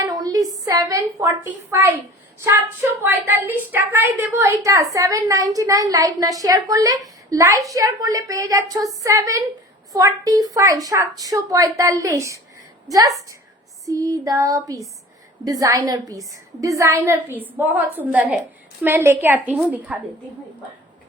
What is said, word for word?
only seven forty-five, সাতশো পঁয়তাল্লিশ টাকায় দেবো এটা seven ninety-nine। লাইভ না শেয়ার করলে, লাইভ শেয়ার করলে পেয়ে যাচ্ছ seven forty-five, সাতশো পঁয়তাল্লিশ। Just see the piece, designer piece, designer piece बहुत सुंदर है। मैं लेके आती हूँ, दिखा देती हूँ एक बार।